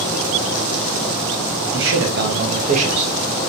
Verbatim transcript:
He should have gotten more efficiency.